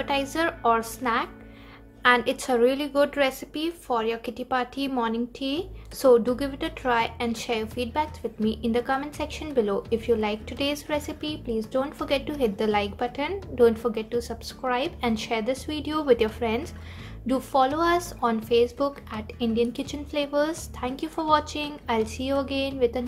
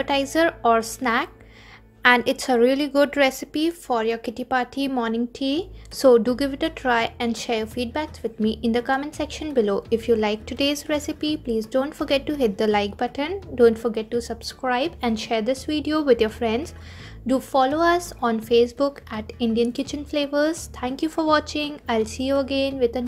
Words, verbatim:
appetizer or snack, and it's a really good recipe for your kitty party morning tea. So do give it a try and share your feedbacks with me in the comment section below. If you like today's recipe, please don't forget to hit the like button. Don't forget to subscribe and share this video with your friends. Do follow us on Facebook at Indian Kitchen Flavors. Thank you for watching. I'll see you again with a